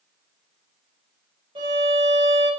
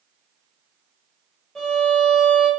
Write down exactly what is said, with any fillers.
(no speech)